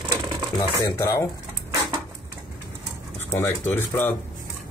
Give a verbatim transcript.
na central os conectores para